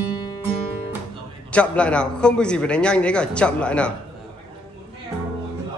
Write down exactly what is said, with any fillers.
Chậm lại nào, không có gì phải đánh nhanh đấy cả, chậm lại nào.